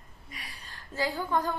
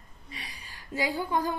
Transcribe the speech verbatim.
যাই হোক কথা